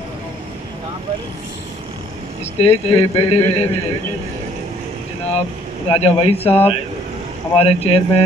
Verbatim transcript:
stage पे बैठे बैठे जनाब राजा वहीद साहब हमारे चेयरमैन